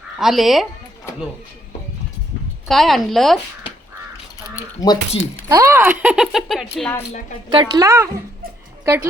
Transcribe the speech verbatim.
आले काय आणलं मच्छी. हा कटला कटला कटला